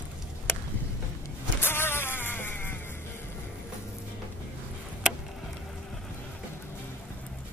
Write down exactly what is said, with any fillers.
(no speech)